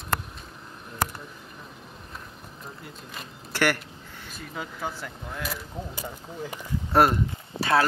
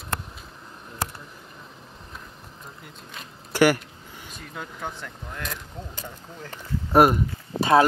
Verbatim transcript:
ok nó cho sạch nó cũ thật cũ ấy. Ừ thà